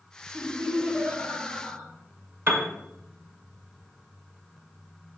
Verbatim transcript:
(no speech)